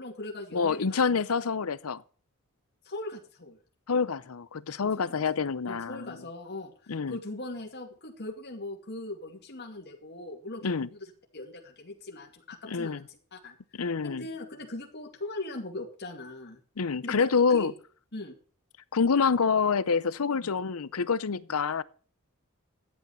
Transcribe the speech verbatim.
그럼 그래가지고 뭐 인천에서 서울에서 서울 가지 서울. 서울 가서 그것도 서울 가서 해야 되는구나. 서울 가서 어. 음. 그 두 번 해서 그 결국엔 뭐 그 뭐 육십만 원 내고 물론 공부도 음. 연대 가긴 했지만 좀 아깝진 음. 않았지만 음. 근데 근데 그게 꼭 통할이라는 법이 없잖아. 음 그래도 그, 음. 궁금한 거에 대해서 속을 좀 긁어주니까